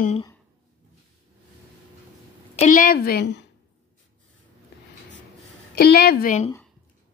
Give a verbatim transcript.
eleven, eleven.